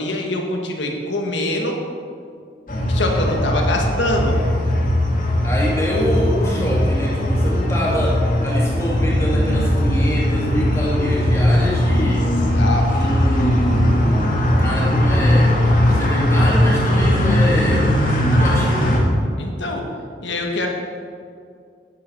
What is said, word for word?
E aí eu continuei comendo, só que eu não estava gastando. Aí deu o choque, né? Você não estava ali se movimentando aquelas quinhentas mil calorias diárias de ah, é, sedentário, mas também é. Então, e aí o que é?